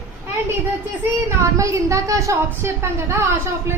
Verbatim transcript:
and ఇది వచ్చేసి normal ఇందాక షాప్స్ చెప్పాం కదా, ఆ షాప్ లో